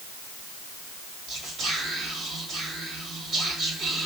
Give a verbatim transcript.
It's time, time, judgment.